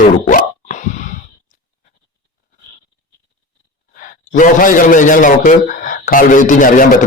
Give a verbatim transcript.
കൊടുക്കുക. ഇത് ഓഫായി കിടന്നു കഴിഞ്ഞാൽ നമുക്ക് കാൽ വെയിറ്റിംഗ് അറിയാൻ പറ്റും.